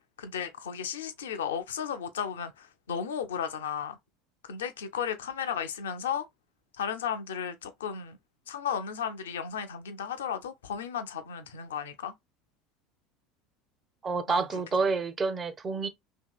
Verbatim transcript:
근데 거기에 씨씨티비가 없어서 못 잡으면 너무 억울하잖아. 근데 길거리에 카메라가 있으면서 다른 사람들을 조금 상관없는 사람들이 영상에 담긴다 하더라도 범인만 잡으면 되는 거 아닐까? 어, 나도 어떻게 너의 생각해? 의견에 동의.